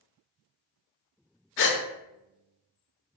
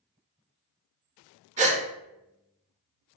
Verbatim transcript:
(no speech)